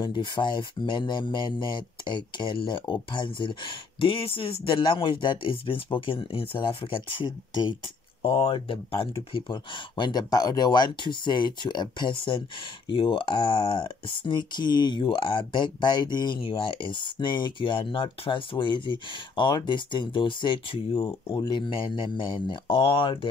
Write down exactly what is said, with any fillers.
twenty-five, mene mene tekele ophanzile. This is the language that is being spoken in South Africa till date. All the Bantu people, when the, they want to say to a person, you are sneaky, you are backbiting, you are a snake, you are not trustworthy, all these things they'll say to you, uli mene mene, all the